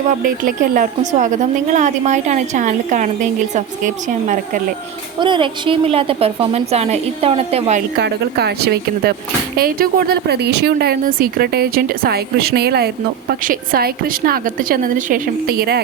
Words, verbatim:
അപ്ഡേറ്റിലേക്ക് എല്ലാവർക്കും സ്വാഗതം. നിങ്ങൾ ആദ്യമായിട്ടാണ് ചാനൽ കാണുന്നതെങ്കിൽ സബ്സ്ക്രൈബ് ചെയ്യാൻ മറക്കല്ലേ. ഒരു രക്ഷയുമില്ലാത്ത പെർഫോമൻസ് ആണ് ഇത്തവണത്തെ വൈൽഡ് കാർഡുകൾ കാഴ്ചവെക്കുന്നത്. ഏറ്റവും കൂടുതൽ പ്രതീക്ഷയുണ്ടായിരുന്നത് സീക്രട്ട് ഏജൻറ്റ് സായി കൃഷ്ണയിലായിരുന്നു. പക്ഷേ സായി കൃഷ്ണ അകത്ത് ചെന്നതിന് ശേഷം തീരെ